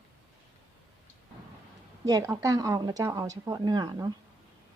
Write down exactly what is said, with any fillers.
แยกเอาก้างออกนะเจ้าเอาเฉพาะเนื้อเนาะ